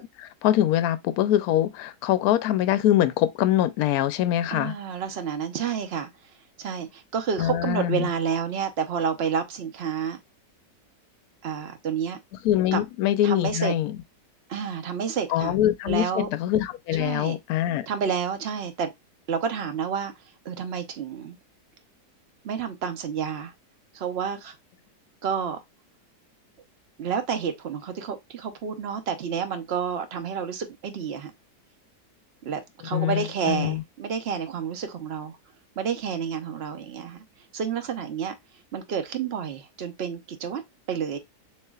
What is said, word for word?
พอถึงเวลาปุ๊บ ก็คือเขา เขาก็ทำไม่ได้ คือเหมือนครบกำหนดแล้วใช่ไหมคอา ะ? ลักษณะนั้น ใช่ค่ะ ใช่ ก็คือครบกำหนดเวลา าแล้วเนี่ย แต่พอเราไปรับสินค้า อ่า ตัวเนี้ยก็คือไม่ กลับทไม่ได้มีำไม่ใเหส้ ร็จ อา ทำไม่เสร็จอ๋อ ค่ะ คือทำแไมล่้ว เสร็จ แต่ก็คือทำไปใแชล้่ ว อา ทำไปแล้ว ใช่ แต่เราก็ถามนะว่า "เออ ทำไมถึงไม่ทำตามสัญญา?" เขาว่า ข ก็ แล้วแต่เหตุผลของเขาที่เขา ที่เขาพูดเนาะ แต่ทีเนี้ยมันก็ทำให้เรารู้สึกไม่ดีอะค่ะ และอเขาก็ไม่ได้แคร์ ืม ไม่ได้แคร์ในความรู้สึกของเรา ไม่ได้แคร์ในงานของเรา อย่างเงี้ยค่ะ ซึ่งลักษณะอย่างเงี้ย มันเกิดขึ้นบ่อยจนเป็นกิจวัตรไปเลย